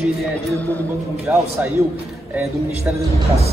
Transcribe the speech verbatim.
Ele é diretor do Banco Mundial, saiu é, do Ministério da Educação.